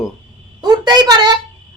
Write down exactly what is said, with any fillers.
উঠতেই পারে,